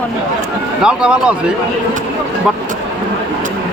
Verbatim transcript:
ডালটা ভালো আছে বাট